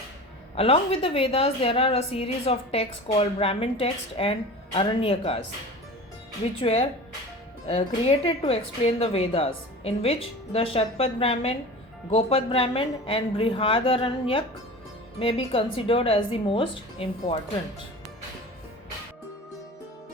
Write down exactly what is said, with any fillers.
Along with the Vedas, there are a series of texts called Brahmin texts and Aranyakas, which were uh, created to explain the Vedas, in which the Shatpad Brahmin, Gopad Brahmin and Brihadaranyaka may be considered as the most important.